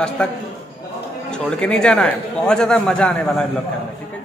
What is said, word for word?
आज तक छोड़ के नहीं जाना है, बहुत ज़्यादा मज़ा आने वाला है ब्लॉग के अंदर, ठीक है।